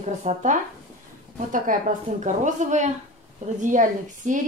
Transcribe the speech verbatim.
Красота. Вот такая простынка розовая. Пододеяльник серии.